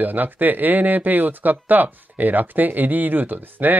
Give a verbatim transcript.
ではなくて エーエヌエー ペイを使った楽天エディルートですね。